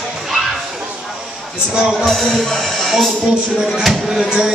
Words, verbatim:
It's about nothing, all the bullshit that can happen in a day.